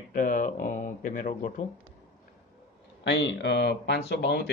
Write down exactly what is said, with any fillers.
કેમેરો ગોઠવો. અહીં પાંચસો બાવતેર